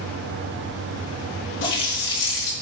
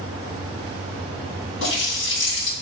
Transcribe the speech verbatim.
(no speech)